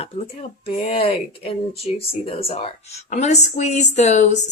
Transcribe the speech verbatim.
Look how big and juicy those are. I'm going to squeeze those